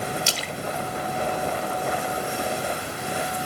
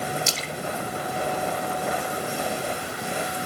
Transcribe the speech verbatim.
(no speech)